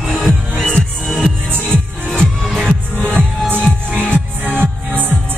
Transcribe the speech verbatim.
(no speech)